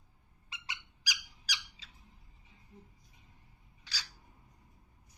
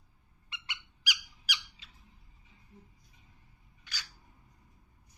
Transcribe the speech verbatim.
(no speech)